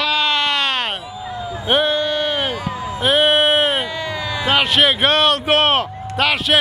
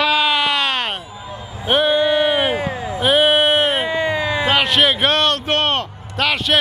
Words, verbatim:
Ei, ei, tá chegando, tá chegando.